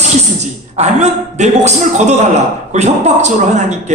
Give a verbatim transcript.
시키든지 아니면 내 목숨을 걷어달라 그 협박조로 하나님께